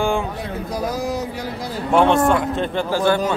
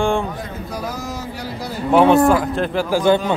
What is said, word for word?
Mahmut sağ keyfiyetler zayıf mı?